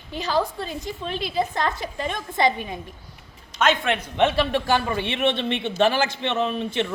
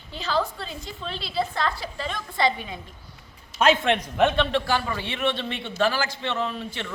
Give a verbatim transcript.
ఈ హౌస్ గురించి full details sir చెప్తారు, ఒకసారి వినండి. Hi friends, welcome to Kanpur. ఈ రోజు మీకు ధనలక్ష్మి నుంచి